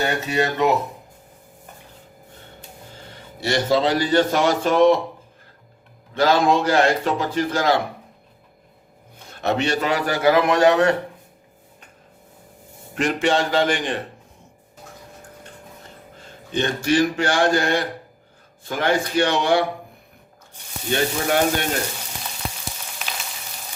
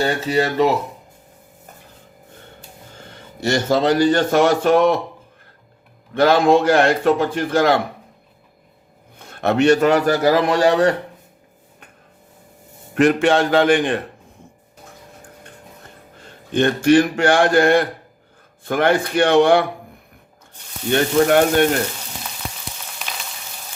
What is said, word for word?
ये समझ लीजिए सवा सौ ग्राम हो गया, एक सौ पच्चीस ग्राम। अब ये थोड़ा सा गर्म हो जावे, फिर प्याज डालेंगे। ये तीन प्याज है स्लाइस किया हुआ, ये इसमें डाल देंगे।